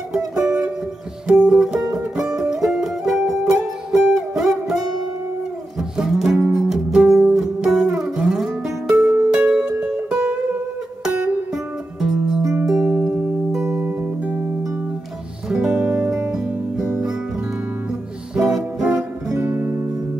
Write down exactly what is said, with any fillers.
(no speech)